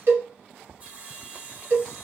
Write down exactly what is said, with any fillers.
(no speech)